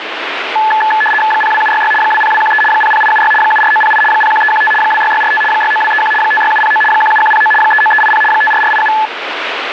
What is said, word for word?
(no speech)